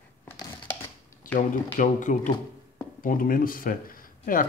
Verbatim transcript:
Que é, onde, que é o que eu tô pondo menos fé. É, a